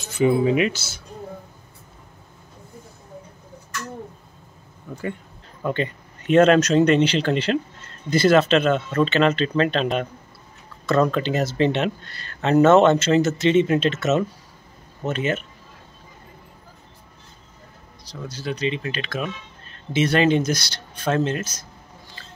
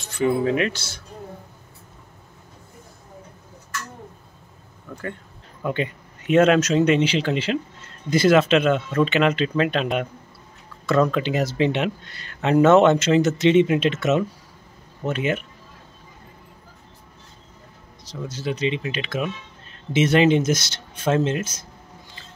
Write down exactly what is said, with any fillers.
few minutes. Okay. Okay. Here I am showing the initial condition. This is after uh, root canal treatment and uh, crown cutting has been done, and now I am showing the three D printed crown over here. So this is the three D printed crown, designed in just five minutes.